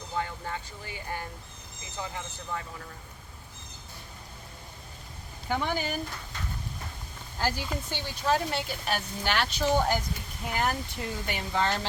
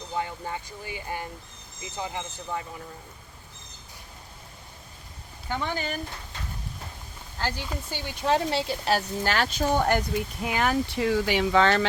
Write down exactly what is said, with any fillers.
the wild naturally and be taught how to survive on our own. Come on in. As you can see, we try to make it as natural as we can to the environment.